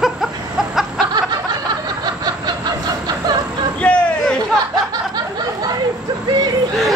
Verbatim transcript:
Yay!